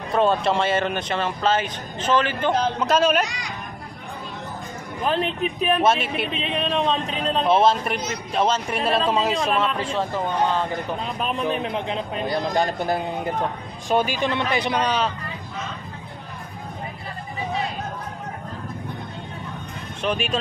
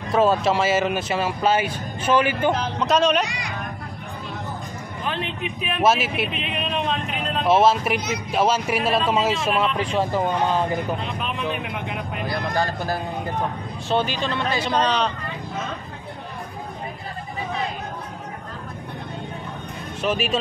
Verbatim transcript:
Pro at saka mayroon na siya ng flies. Solid to. Magkano ulit? one eight fifty yan. one eight fifty. Bibigyan na ng one three na lang. Oh, one three fifty. Uh, one three na lang to mga guys. So, mga presyuan to. Mga, mga ganito. Baka mamaya may maghanap pa yun. Yeah, maghanap ko ng ganito. So, dito naman tayo sa mga... So, dito